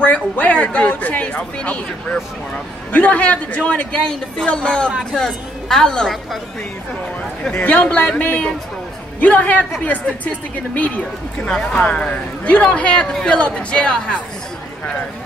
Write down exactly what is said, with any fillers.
wear a gold chain to fit in. You don't have to join the gang to feel love because I love it. Young black man, you don't have to be a statistic in the media. You don't have to fill up the jailhouse.